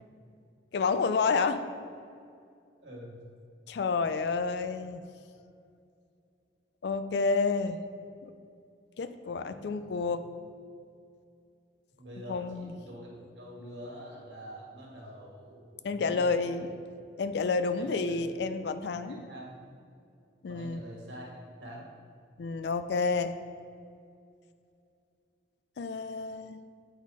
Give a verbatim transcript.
Cái bóng của voi hả? Ừ. Trời ơi. Ok. Kết quả chung cuộc. Bây giờ chỉ Hôm tôi một câu nữa là bắt đầu em trả lời em trả lời đúng em trả lời thì em vẫn thắng. em thắng, còn em trả Ừ. lời sai thì em thắng. Ừ, ok. Ờ,